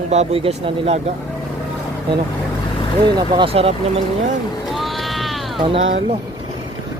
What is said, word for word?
Baboy guys na nilaga. Ano? Eh, napakasarap naman yan. Wow! Panalo.